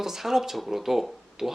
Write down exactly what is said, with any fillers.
산업적으로도